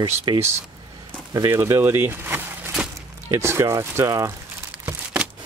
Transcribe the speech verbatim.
your space availability. It's got uh,